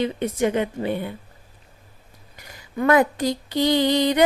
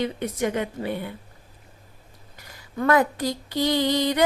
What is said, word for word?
इस जगत में है। मत की